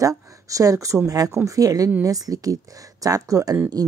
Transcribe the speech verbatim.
حتى شاركته معاكم فعلا الناس اللي كيتعطلوا ان